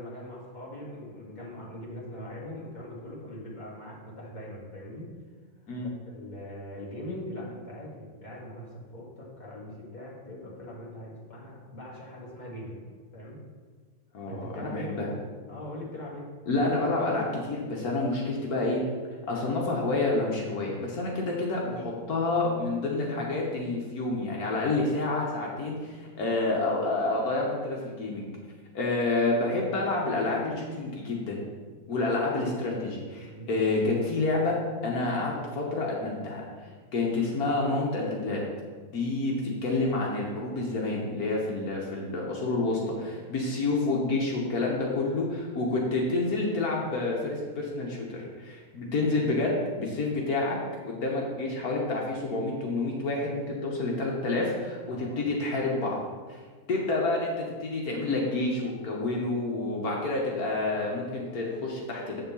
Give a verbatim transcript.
مكان مع اصحابي، مكان مع نجيب ناس نلعبهم، الكلام ده كله اللي بيبقى معاك متاح دايما، فاهمني؟ امم ال- الجيمنج لا، انت عادي قاعد مع نفسك في اوضتك على البي سي بتاعك تقدر تلعب اللي انت عايزه. فانا بعشق حاجه اسمها جيمنج، فاهم؟ انت اه انا بتلعب ايه؟ بحبها. اه قول لي بتلعب ايه؟ لا انا بلعب العاب كتير، بس انا مشكلتي بقى ايه، اصنفها هوايه ولا مش هوايه. بس انا كده كده بحطها من ضمن الحاجات اللي في يومي، يعني على الاقل ساعه ساعتين آه، أو- آه، اضيعهم كده في الجيمنج. أه بحب العب الالعاب الشوتينج جدا، والالعاب الاستراتيجي. أه كان في لعبه انا قعدت فتره ادمنتها، كانت اسمها ماونت اند بلانت. دي بتتكلم عن الحروب الزمان اللي هي في ال- في العصور الوسطى، بالسيوف والجيش والكلام ده كله. وكنت بتنزل تلعب فيرست بيرسونال شوتر، بتنزل بجد بالسيف بتاعك قدامك جيش حوالي بتاع فيه سبعمية تمنمية واحد، ممكن توصل ل ثلاث آلاف، وتبتدي تحارب بعض. تبدأ بقى ان انت تبتدي تعمل لك جيش وتكونه، وبعد كده تبقى ممكن تخش تحت